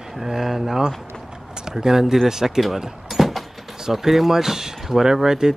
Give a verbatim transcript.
And now we're gonna do the second one. So pretty much whatever I did